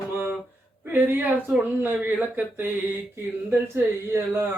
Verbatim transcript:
பெரியார் சொன்ன விளக்கத்தை கிண்டல் செய்யலாம்.